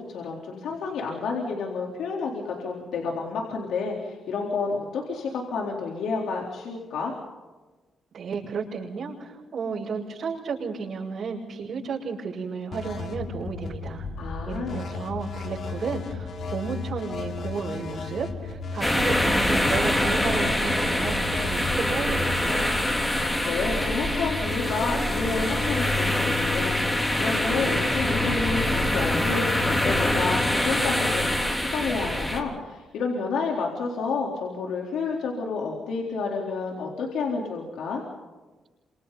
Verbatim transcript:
처럼 좀 상상이 안 가는 개념은 표현하기가 좀 내가 막막한데 이런 건 어떻게 시각화하면 더 이해가 쉬울까? 네, 그럴 때는요, 어, 이런 추상적인 개념은 비유적인 그림을 활용하면 도움이 됩니다. 예를 아, 들어서 블랙홀은 고무천 위에 공을 오는 모습, 다큐멘터리에서 여러 공간을 그리면서 쉽게 떠올릴 수 있어요. 네, 제목과 분위기가 이해에 확실히 된다는데 그런데 무슨 의미인지 다시 알기 내가 기술자들을 추가해야 하나? 이런 변화에 맞춰서 정보를 효율적으로 업데이트하려면 어떻게 하면 좋을까?